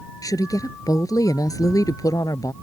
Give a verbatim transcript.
Should he get up boldly and ask Lily to put on her bonnet?